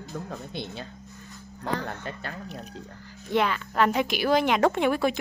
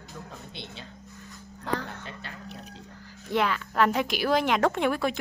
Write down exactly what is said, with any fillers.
Đúng là miếng hiền nha. Món à. Làm chắc chắn nha anh chị ạ. Dạ, làm theo kiểu nhà đúc nha quý cô chú.